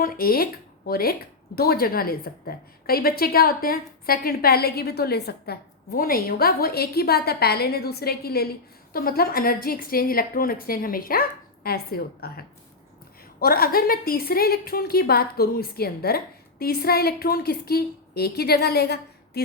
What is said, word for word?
एक और एक दो जगह ले सकता है। कई बच्चे क्या होते हैं, सेकंड पहले की भी तो ले सकता है, वो नहीं होगा, वो एक ही बात है, पहले ने दूसरे की ले ली। तो मतलब एनर्जी एक्सचेंज, इलेक्ट्रॉन एक्सचेंज हमेशा ऐसे होता है। और अगर मैं तीसरे इलेक्ट्रॉन की बात करूं, इसके अंदर तीसरा इलेक्ट्रॉन किसकी एक ही जगह लेगा,